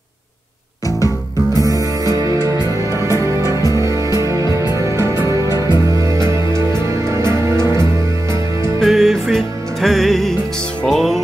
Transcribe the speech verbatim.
If it takes for